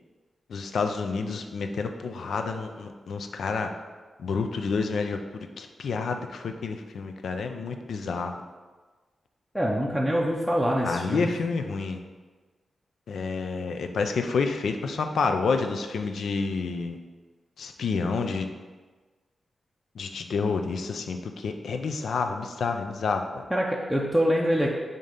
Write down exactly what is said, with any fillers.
dos Estados Unidos metendo porrada num- num- nos caras brutos de dois metros de altura. Que piada que foi aquele filme, cara. É muito bizarro. É, nunca nem ouvi falar nesse Ali é filme. filme ruim. É, parece que ele foi feito para ser uma paródia dos filmes de espião, de, de, de terrorista, assim, porque é bizarro, é bizarro, é bizarro, cara. Caraca, eu tô lendo ele